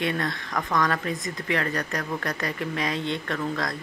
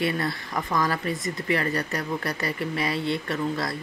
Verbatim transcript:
लेकिन अफान अपनी ज़िद पे अड़ जाता है। वो कहता है कि मैं ये करूँगा।